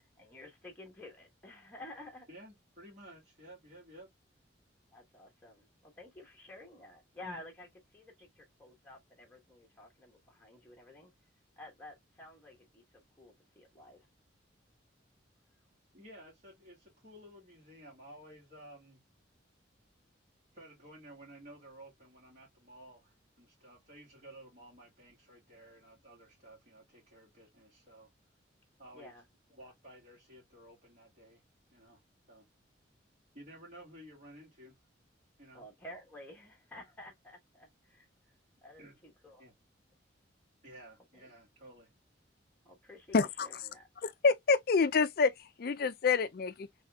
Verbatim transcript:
And you're sticking to it. Yeah, pretty much. Yep, yep, yep. That's awesome. Well, thank you for sharing that. Yeah, like I could see the picture close up and everything you're talking about behind you and everything. That that sounds like it'd be so cool to see it live. Yeah, it's a it's a cool little museum. I always um, try to go in there when I know they're open, when I'm at the mall and stuff. They usually go to the mall, my bank's right there, and other stuff, you know, take care of business. So I always yeah. walk by there, see if they're open that day, you know. So you never know who you run into, you know. Well, apparently. That is too cool. Yeah, yeah, okay. yeah totally. I appreciate you sharing that. You just said you just said it, Nikki.